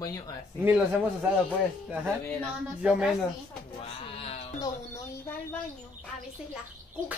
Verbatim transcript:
Sueño así. Ni los hemos usado, pues. Ajá. No, no, yo menos. Sí. Wow. Cuando uno iba al baño, a veces las cucas